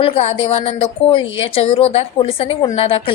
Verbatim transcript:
मुलगा देवानंद कोळी याच्या विरोधात पोलिसांनी गुन्हा दाखल